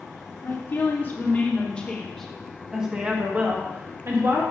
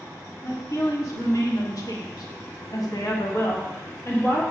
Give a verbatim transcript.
My feelings remain unchanged, as they ever will, and while